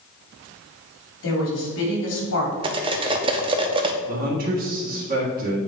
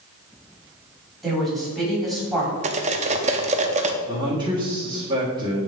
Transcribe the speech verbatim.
There was a spit in the spark. The hunters suspected